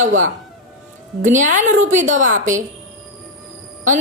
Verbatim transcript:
જ્ઞાન રૂપી દવા આપે